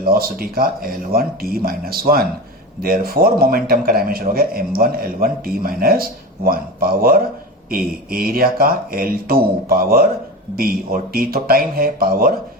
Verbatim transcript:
Velocity का L one T minus one, therefore momentum का dimension हो गया M one L one T minus one. Power ए, area का L two power B, और T तो time है, पावर